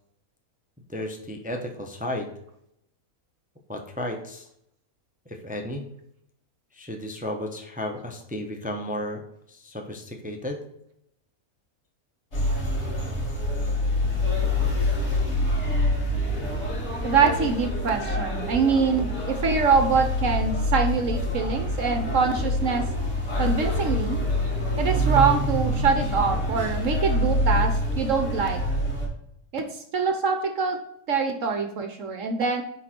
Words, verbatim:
There's the ethical side. What rights, if any, should these robots have as they become more sophisticated? That's a deep question. I mean, if a robot can simulate feelings and consciousness convincingly, it is wrong to shut it off or make it do tasks you don't like. It's philosophical territory for sure. And then